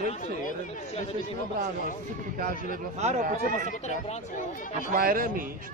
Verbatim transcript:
Myslím, že si vybrano, jestli si přikáže vedle. Máro, pojďme se to teda v práci, jo? Už má Jeremíš.